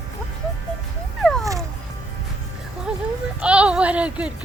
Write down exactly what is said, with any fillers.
Oh, what a good